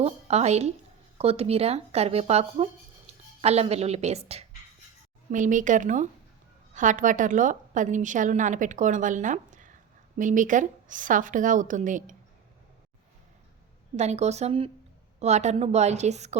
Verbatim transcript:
Oil, కొత్తిమీర, కరివేపాకు, అల్లం వెల్లుల్లి పేస్ట్. మిల్ మేకర్ను హాట్ వాటర్లో పది నిమిషాలు నానబెట్టుకోవడం వలన మిల్ మేకర్ సాఫ్ట్గా అవుతుంది. దానికోసం వాటర్ను బాయిల్ చేసుకో